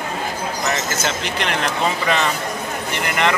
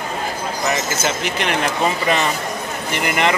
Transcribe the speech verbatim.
para que se apliquen en la compra. Tienen armas.